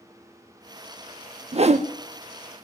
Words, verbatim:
(no speech)